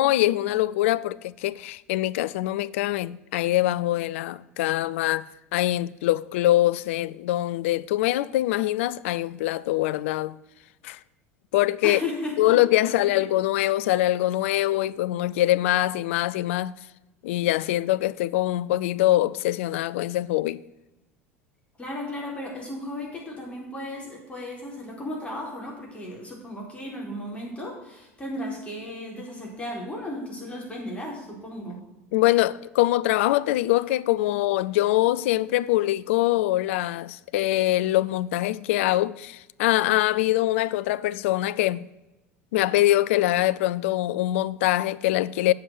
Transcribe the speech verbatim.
y es una locura porque es que en mi casa no me caben. Ahí debajo de la cama, ahí en los closets, donde tú menos te imaginas, hay un plato guardado. Porque todos los días sale algo nuevo, sale algo nuevo y pues uno quiere más y más y más. Y ya siento que estoy como un poquito obsesionada con ese hobby. Claro, claro, pero es un hobby que tú también puedes, puedes hacerlo como trabajo, ¿no? Porque supongo que en algún momento tendrás que deshacerte de algunos, entonces los venderás, supongo. Bueno, como trabajo te digo que como yo siempre publico las, eh, los montajes que hago, ha, ha habido una que otra persona que me ha pedido que le haga de pronto un montaje, que le alquile